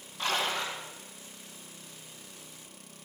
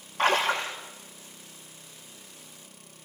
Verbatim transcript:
(no speech)